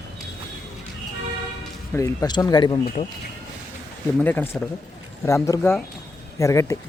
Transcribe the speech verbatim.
ನೋಡಿ ಇಲ್ಲಿ ಫಸ್ಟ್ ಒಂದು ಗಾಡಿ ಬಂದ್ಬಿಟ್ಟು ಇಲ್ಲಿ ಮುಂದೆ ಕಾಣಿಸ್ತಾ ಇರೋದು ರಾಮದುರ್ಗ ಯರಗಟ್ಟಿ